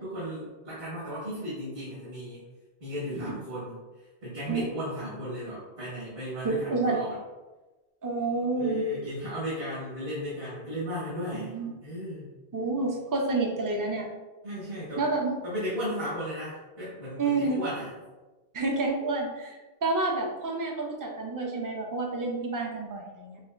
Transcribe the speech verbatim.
ทุกคนรักกันมากแต่ว่าที่สนิทจริงๆอาจจะมีมีกันอยู่สามคนเป็นแก๊งเด็กอ้วนสามคนเลยแบบไปไหนไปมาด้วยกันตลอดอ๋เอออกินข้าวด้วยกันไปเล่นด้วยกันไปเล่นบ้านกันด้วยเออโอ้โคตรสนิทกันเลยนะเนี่ยใช่ใช่แต่แล้วแบบแต่เป็นเด็กอ้วนทั้งสามคนเลยนะเป็นเหมือนอืเป็นแก๊งอ้วนม อ่ะ แก๊งอ้วนแปลว่าแบบพ่อแม่ก็รู้จักกันด้วยใช่ไหมแบบเพราะว่าไปเล่นที่บ้านกันบ่อยอะไรเงี้ย